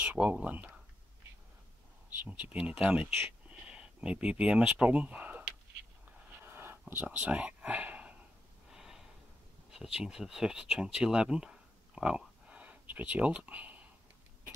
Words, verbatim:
swollen. Seems to be any damage. Maybe a B M S problem. What does that say? thirteenth of the fifth, twenty eleven. Wow, it's pretty old.